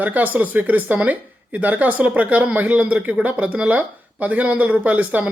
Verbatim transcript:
దరఖాస్తులు స్వీకరిస్తామని, ఈ దరఖాస్తుల ప్రకారం మహిళలందరికీ కూడా ప్రతి నెల పదిహేను వందల రూపాయలు ఇస్తామని